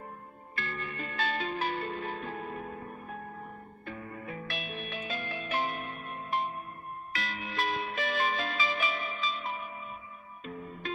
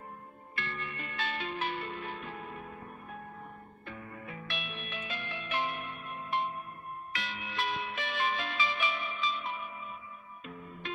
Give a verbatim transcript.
(no speech)